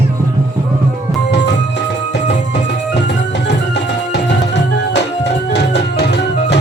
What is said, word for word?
(no speech)